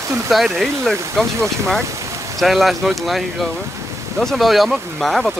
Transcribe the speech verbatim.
Toen de tijd een hele leuke vakantie was gemaakt. Zijn helaas nooit online gekomen. Dat is dan wel jammer, maar wat er